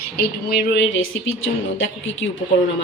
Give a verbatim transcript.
এই ডুমুর রোলের রেসিপির জন্য দেখো কী কী উপকরণ আমার